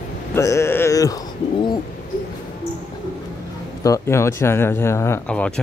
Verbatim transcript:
呃，呼，到然后前两天阿宝去。